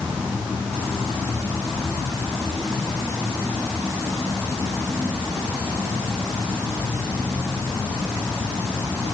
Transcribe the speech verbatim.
(no speech)